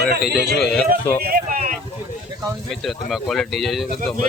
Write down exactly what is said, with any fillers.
quality જોજો એકસો મિત્ર તમે ક્વોલિટી જોજો તો